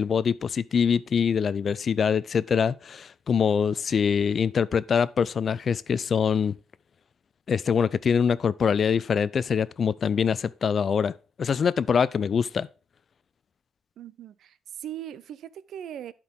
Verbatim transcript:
el body positivity, de la diversidad, etcétera, como si interpretara personajes que son, este, bueno, que tienen una corporalidad diferente, sería como también aceptado ahora. O sea, es una temporada que me gusta. Ujú. Sí, fíjate que